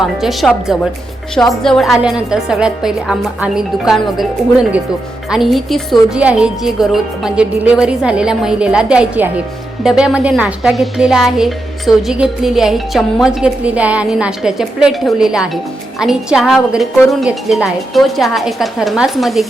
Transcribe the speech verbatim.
आमच्या शॉपजवळ शॉपजवळ आल्यानंतर सगळ्यात पहिले आम आम्ही दुकान वगैरे उघडून घेतो आणि ही ती सोजी आहे जी गरोद म्हणजे डिलेवरी झालेल्या महिलेला द्यायची आहे. डब्यामध्ये नाश्ता घेतलेला आहे, सोजी घेतलेली आहे, चम्मच घेतलेली आहे आणि नाश्त्याच्या प्लेट ठेवलेल्या आहे आणि चहा वगैरे करून घेतलेला आहे. तो चहा एका थर्मासमध्ये